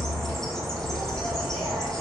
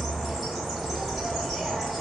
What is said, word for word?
(no speech)